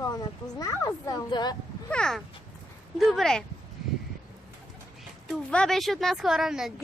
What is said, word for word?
Познала съм. Да. Ха. Добре. Това беше от нас, хора.